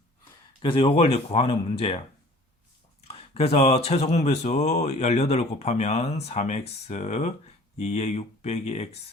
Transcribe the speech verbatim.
그래서 요걸 이제 구하는 문제예요. 그래서 최소 공배수 십팔을 곱하면 삼 엑스, 이의 육 빼기 x